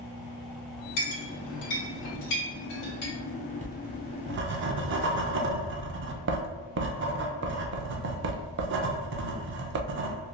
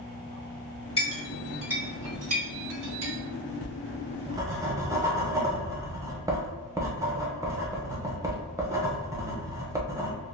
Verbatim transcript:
(no speech)